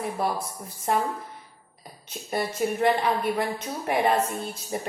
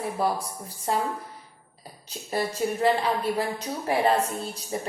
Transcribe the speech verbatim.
a box. If some ch uh, children are given two pedas each, the